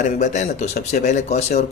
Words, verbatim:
में बताया ना, तो सबसे पहले कौन से और